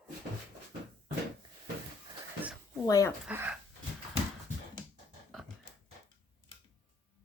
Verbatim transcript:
สวยอ่ะ